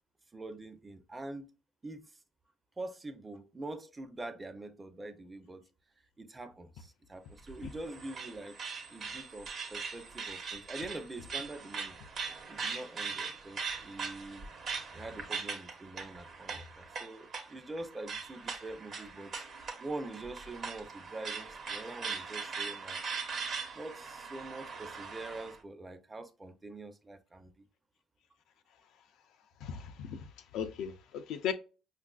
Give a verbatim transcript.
flooding in, and it's possible, not through that their method by the way, but it happens. It happens. So it just gives you like a bit of perspective of things. At the end of the day, he squandered the money. It did not end there because he, he had a problem with the money and all of that. So it's just like two different movies, but one is just showing more of the driving, the other one is just showing like not so much perseverance, but like how spontaneous life can be. Okay. Okay. Thank